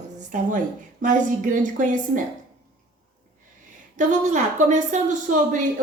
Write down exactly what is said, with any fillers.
estavam aí, mas de grande conhecimento. Então vamos lá, começando sobre